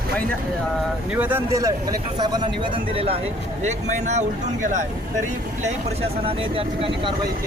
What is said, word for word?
महिन्या निवेदन दिलं, कलेक्टर साहेबांना निवेदन दिलेलं आहे. एक महिना उलटून गेला आहे, तरी कुठल्याही प्रशासनाने त्या ठिकाणी कारवाई केली